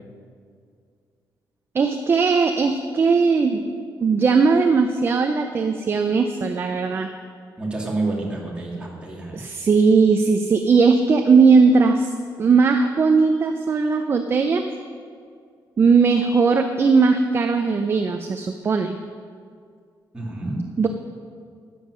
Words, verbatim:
Es que, es que llama demasiado la atención eso, la verdad. Sí, sí, sí. Y es que mientras más bonitas son las botellas, mejor y más caro es el vino, se supone. Bu-